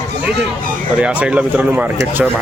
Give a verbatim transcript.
तर या साईडला मित्रांनो मार्केटच्या